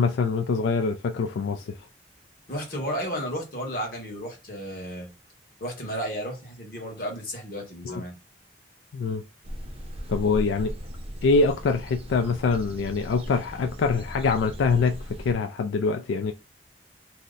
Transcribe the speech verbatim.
مثلا وانت صغير فاكره في المصيف؟ رحت بر... ايوه انا رحت برضه العجمي، ورحت آه، رحت مراقيا، رحت الحتت دي برضه قبل الساحل دلوقتي من زمان. مم. طب هو يعني ايه اكتر حتة مثلا، يعني اكتر اكتر حاجة عملتها هناك فاكرها لحد دلوقتي يعني؟